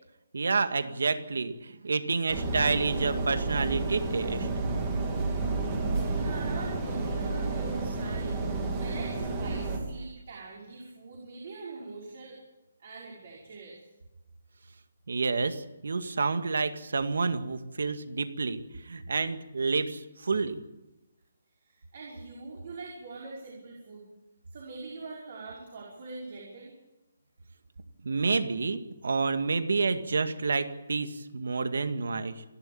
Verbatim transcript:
Yeah, exactly. Eating style is a personality test. When spicy, tangy food, maybe I'm emotional and adventurous. Yes, you sound like someone who feels deeply and lives fully. And you, you like warm and simple food. So maybe you are calm, thoughtful, and gentle. Maybe, or maybe I just like peace more than noise.